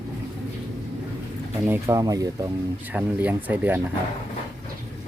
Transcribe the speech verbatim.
ตอนนี้ก็มาอยู่ตรงชั้นเลี้ยงไส้เดือนนะครับ